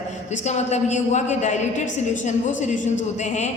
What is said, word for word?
तो इसका मतलब ये हुआ कि डाइल्यूटेड सोल्यूशन वो सोल्यूशंस होते हैं